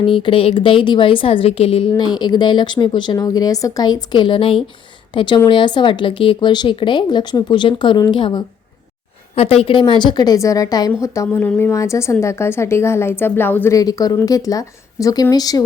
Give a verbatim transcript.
आणि इकडे एकदाही दिवाळी साजरी केलेली नाही, एकदाही लक्ष्मीपूजन वगैरे असं काहीच केलं नाही. त्याच्यामुळे असं वाटलं की एक वर्ष इकडे लक्ष्मीपूजन करून घ्यावं. आता इकडे माझ्याकडे जरा टाईम होता म्हणून मी माझा संध्याकाळसाठी घालायचा ब्लाऊज रेडी करून घेतला, जो की मी शिव